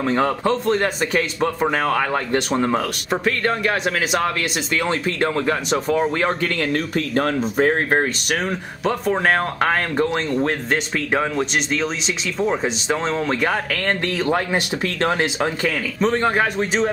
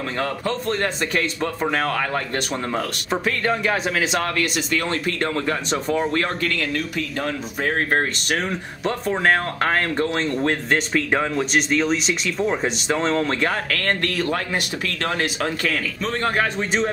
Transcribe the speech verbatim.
coming up. Hopefully that's the case, but for now, I like this one the most. For Pete Dunne, guys, I mean, it's obvious. It's the only Pete Dunne we've gotten so far. We are getting a new Pete Dunne very, very soon, but for now, I am going with this Pete Dunne, which is the Elite sixty-four, because it's the only one we got, and the likeness to Pete Dunne is uncanny. Moving on, guys, we do have